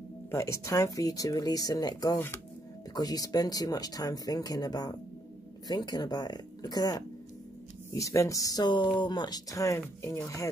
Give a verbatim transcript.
But it's time for you to release and let go, because you spend too much time thinking about, thinking about it. Look at that. You spend so much time in your head.